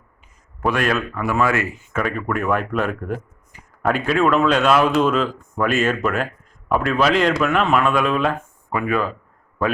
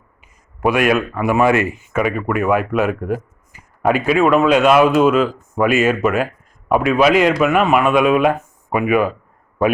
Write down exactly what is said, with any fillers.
புதையல் அந்த மாதிரி கிடைக்கக்கூடிய வாய்ப்பெலாம் இருக்குது. அடிக்கடி உடம்புல ஏதாவது ஒரு வலி ஏற்படும். அப்படி வலி ஏற்படுனா மனதளவில் கொஞ்சம்